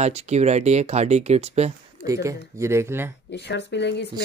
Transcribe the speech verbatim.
आज की वैरायटी है खाड़ी किड्स पे, ठीक है, ये देख लें। ये शर्ट्स मिलेंगी इसमें।